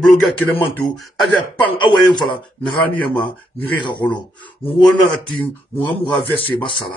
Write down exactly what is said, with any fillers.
bloga kene mantu aja pang awa enfala nagani yama ngeka kono muona ating muha muha verse masala